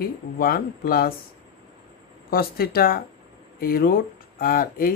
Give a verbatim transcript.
one plus cos theta এই root আর এই